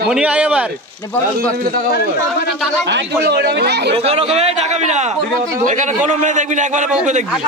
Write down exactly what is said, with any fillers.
মনি আয় আবার টাকা টাকা বিনা এখানে কোনো মেয়ে দেখবি না একবারে বউকে দেখবি